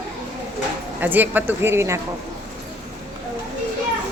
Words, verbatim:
હજી એક પત્તું ફેરવી નાખો.